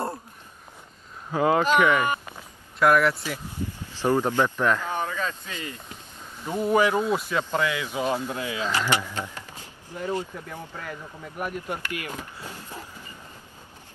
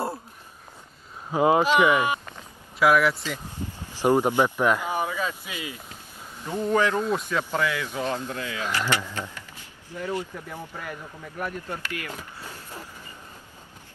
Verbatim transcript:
Ok. Ciao ragazzi. Saluta Beppe. Ciao ragazzi. Due russi ha preso Andrea. Due russi abbiamo preso come Gladiator Team.